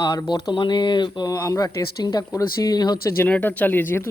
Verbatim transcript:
আর বর্তমানে আমরা টেস্টিংটা করেছি হচ্ছে জেনারেটর চালিয়ে, যেহেতু